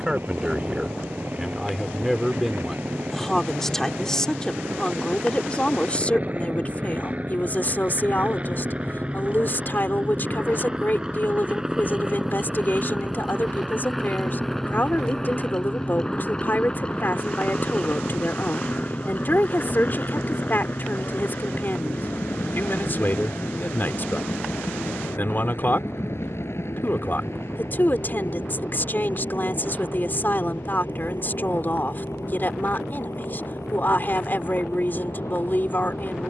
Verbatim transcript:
carpenter here, and I have never been one. Hawkins' type is such a bungler that it was almost certain they would fail. He was a sociologist, a loose title which covers a great deal of inquisitive investigation into other people's affairs. Crowder leaped into the little boat which the pirates had fastened by a tow rope to their own, and during his search he kept his back turned to his companions. A few minutes later, midnight struck. Then one o'clock, two o'clock. The two attendants exchanged glances with the asylum doctor and strolled off. Yet at my enemies, who I have every reason to believe are in